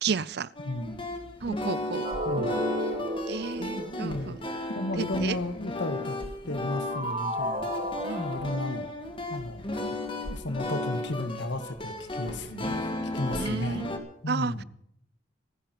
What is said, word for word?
木屋さん。うん。ほうほうほう。うん。ええ、うんうん。でもいろんなでで、歌を歌ってますんで、うん、いろんなの、あの、その時の気分に合わせて聴きますね。聴きまうすね。ん。うああ、ん。